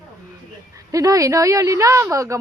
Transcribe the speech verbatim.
Hinaw-hinaw yun, Lina.